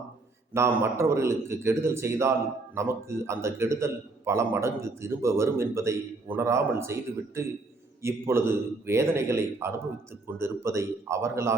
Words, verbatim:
நாம் மற்றவர்களுக்கு கெடுதல் செய்தால் நமக்கு அந்த கெடுதல் பல மடங்கு திரும்ப வரும் என்பதை உணராமல் செய்துவிட்டு இப்பொழுது வேதனைகளை அனுபவித்துக் கொண்டிருப்பதை அவர்களால்